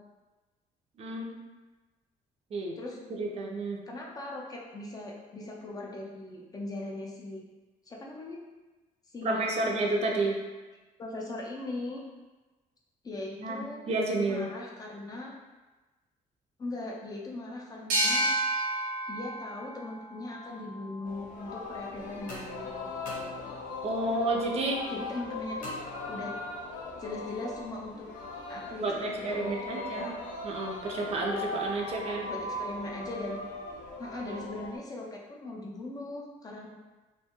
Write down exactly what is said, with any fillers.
Hmm. Gitu Terus ceritanya. kenapa roket bisa bisa keluar dari penjaranya si siapa namanya? Si Profesornya itu tadi. profesor ini. Dia itu Nah, dia jenius. marah karena enggak, dia itu marah karena dia tahu teman-temannya akan dibunuh untuk peradaban baru. Oh, jadi Jadi teman-temannya tuh udah jelas-jelas cuma untuk buat eksperimen aja. apa Heeh, percobaan-percobaan aja kan. buat eksperimen aja dan heeh, dan sebenarnya si roket pun mau dibunuh karena